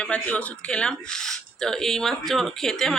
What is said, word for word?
Homeopathy ওষুধ খেলাম। তো এইমাত্র খেতে